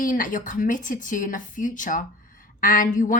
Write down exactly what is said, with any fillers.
that you're committed to in the future, and you want